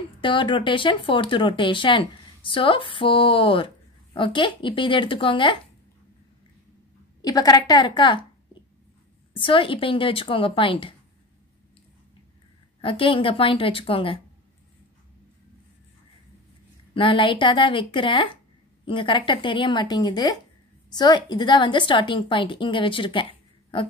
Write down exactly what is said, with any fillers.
third rotation, fourth rotation. So four. Okay, இப்போ இது எடுத்துக்கோங்க. இப்போ கரெக்ட்டா இருக்கா? So இப்போ இங்க வெச்சுக்கோங்க பாயிண்ட். Okay, இங்க பாயிண்ட் வெச்சுக்கோங்க. நான் லைட்டா தான் வைக்கிறேன். இங்க கரெக்ட்டா தெரிய மாட்டேங்குது. So இதுதான் வந்து ஸ்டார்டிங் பாயிண்ட் இங்க வெச்சிருக்கேன். Okay.